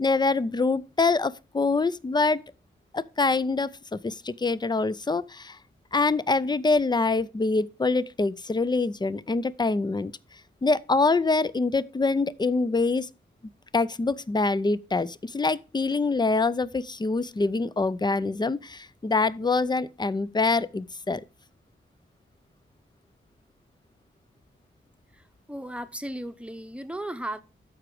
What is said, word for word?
They were brutal, of course, but a kind of sophisticated also. And everyday life, be it politics, religion, entertainment, they all were intertwined in ways textbooks barely touch. It's like peeling layers of a huge living organism that was an empire itself. Oh, absolutely. You know, have